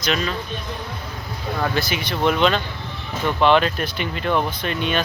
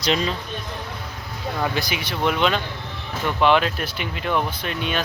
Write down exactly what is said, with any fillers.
জন্য আর বেশি কিছু বলবো না। তো পাওয়ারের টেস্টিং ভিডিও অবশ্যই নিয়ে